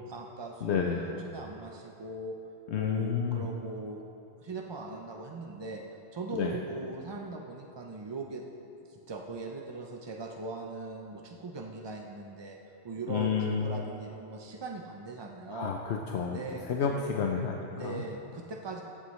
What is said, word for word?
아까 네네. 술을 최대한 안 마시고 뭐 음. 그러고 휴대폰 안 한다고 했는데 저도 네. 뭐 사람이다 보니까는 유혹이 있죠. 뭐 예를 들어서 제가 좋아하는 뭐 축구 경기가 있는데 뭐 유럽 음. 축구라든지 이런 건 시간이 반대잖아요. 아 그렇죠. 또 네. 새벽 시간에 그러면은 하니까. 네. 그때까지